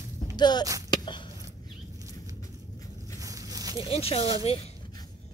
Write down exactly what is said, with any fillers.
the the intro of it.